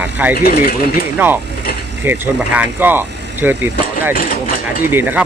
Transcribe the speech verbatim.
ใครที่มีพื้นที่นอกเขตชลประทานก็เชิญติดต่อได้ที่กรมพัฒนาที่ดินนะครับ